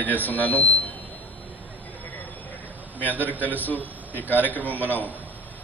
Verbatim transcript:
చేస్తున్నాను. మీ అందరికి తెలుసు ఈ కార్యక్రమం మనం